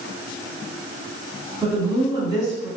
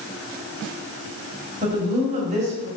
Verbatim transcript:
But the bloom of this